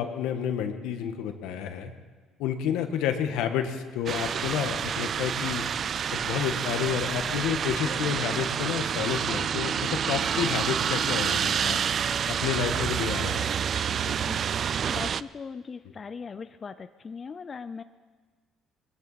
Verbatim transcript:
आपने अपने मेंटी जिनको बताया है, उनकी ना कुछ ऐसी हैबिट्स जो आपको ना लगता है कि बहुत इंस्पायरिंग और आप मुझे कोशिश की हैबिट्स को ना फॉलो किया तो मतलब टॉप थ्री हैबिट्स क्या क्या है अपनी लाइफ में लिया है? वैसे तो उनकी सारी हैबिट्स बहुत अच्छी हैं और अ, मैं